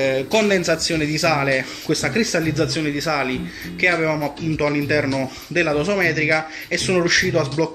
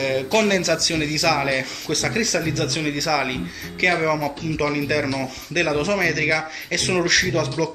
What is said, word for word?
eh, condensazione di sale, questa cristallizzazione di sali che avevamo appunto all'interno della dosometrica, e sono riuscito a sbloccare